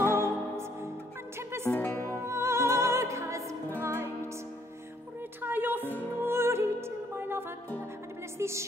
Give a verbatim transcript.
and tempest as bright. Retire your fury till my love appear, and bless these